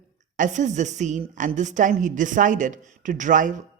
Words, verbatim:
assess the scene, and this time he decided to drive